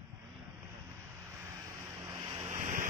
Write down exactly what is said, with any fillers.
(no speech)